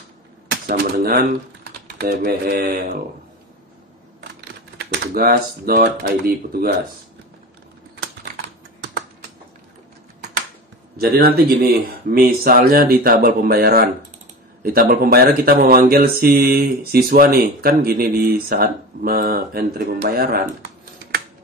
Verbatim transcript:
sama dengan tbl petugas.id petugas. Jadi nanti gini, misalnya di tabel pembayaran, di tabel pembayaran kita memanggil si siswa nih, kan gini di saat entry pembayaran